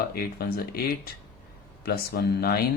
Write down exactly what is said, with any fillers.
eight ones are eight, plus one nine,